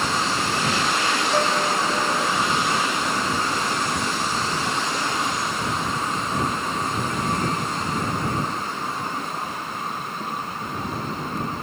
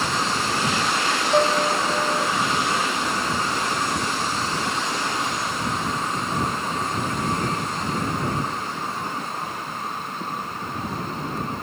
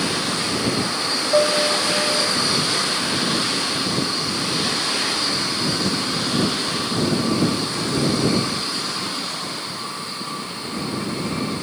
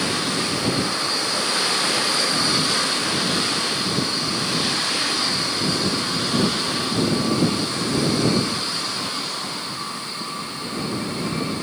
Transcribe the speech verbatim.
(no speech)